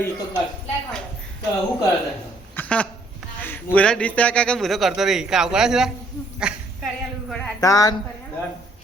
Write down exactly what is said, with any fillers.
હું કરે બુરા ડિસ્ટા કાકા બધો કરતો રહી કાવ કરે છે તાન